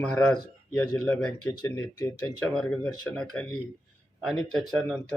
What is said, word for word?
महाराज या जिल्हा बँकेचे नेते, त्यांच्या मार्गदर्शनाखाली आणि त्याच्यानंतर